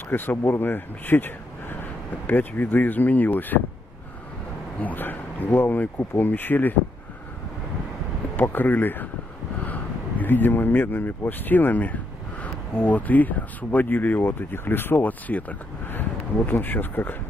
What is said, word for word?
Соборная мечеть опять видоизменилась. Вот. Главный купол мечети покрыли, видимо, медными пластинами. Вот, и освободили его от этих лесов, от сеток. Вот он сейчас как